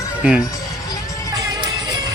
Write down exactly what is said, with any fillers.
হুম